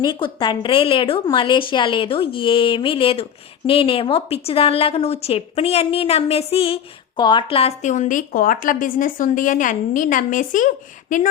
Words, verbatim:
నీకు తండ్రే లేడు, మలేషియా లేదు, ఏమీ లేదు. నేనేమో పిచ్చిదానిలాగా నువ్వు చెప్పినవి అన్నీ నమ్మేసి కోట్ల ఆస్తి ఉంది, కోట్ల బిజినెస్ ఉంది అని అన్నీ నమ్మేసి నిన్ను